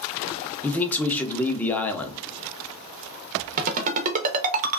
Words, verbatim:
He thinks we should leave the island.